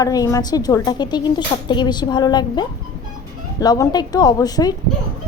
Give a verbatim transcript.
কারণ এই মাছের ঝোলটা খেতে কিন্তু সবথেকে বেশি ভালো লাগবে। লবণটা একটু অবশ্যই